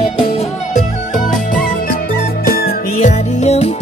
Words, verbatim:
(no speech)